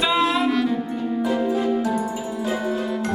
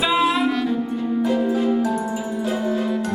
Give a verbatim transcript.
(no speech)